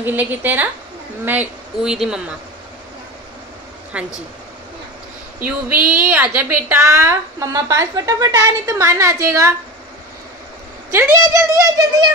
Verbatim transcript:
गिले किते ना मैं उई दी मम्मा। हाँ जी यूवी आजा बेटा मम्मा पास फटाफट आ, नहीं तो मान आ जाएगा। जल्दी आ जल्दी आ जल्दी आ।